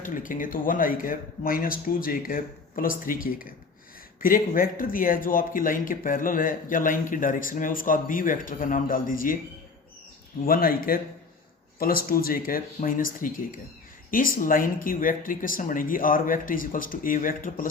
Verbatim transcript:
लिखेंगे तो वन आई cap minus two जे cap plus three के कैप। फिर एक वेक्टर दिया है जो आपकी लाइन के पैरेलल है या लाइन की डायरेक्शन में, उसका आप बी वेक्टर का नाम डाल दीजिए, वन आई कैप प्लस टू जे कैप माइनस थ्री के कैप। इस लाइन की वेक्टर इक्वेशन बनेगी are vector is equals to A vector plus